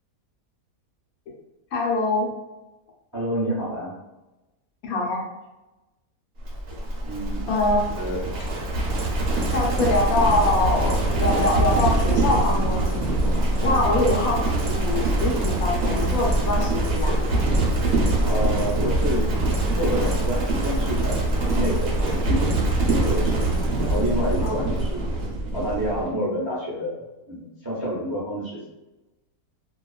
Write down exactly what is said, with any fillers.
Hello，Hello，你好呀。你好呀。嗯，呃，呃，上次聊到聊聊聊到学校方面的问题，那我也好奇，你你喜欢你做什么兴趣呀？呃，我是做的两个，一个是在国内的这个军事课程，然后另外一段就是澳大利亚墨尔本大学的嗯校校园观光的实习。